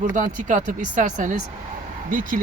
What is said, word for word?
Buradan tik atıp isterseniz bir kilo